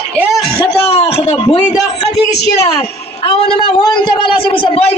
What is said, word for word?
Eh, xudo, xudo, bo'ydoqqa tegish kerak. Ana nima o'nta balasi bo'lsa, boy